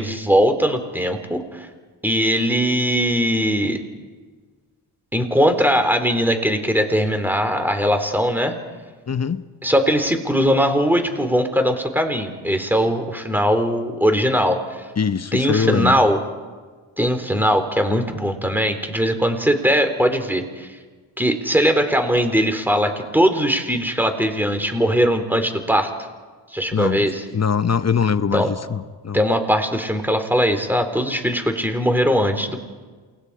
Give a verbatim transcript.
volta no tempo e ele encontra a menina que ele queria terminar a relação, né? Uhum. Só que eles se cruzam na rua e, tipo, vão cada um pro seu caminho. Esse é o, o final original. Isso. Tem um final, tem um final que é muito bom também, que de vez em quando você até pode ver. Que você lembra que a mãe dele fala que todos os filhos que ela teve antes morreram antes do parto? Já chegou a ver isso? Não, não, eu não lembro mais então, disso. Não. Tem uma parte do filme que ela fala isso. Ah, todos os filhos que eu tive morreram antes do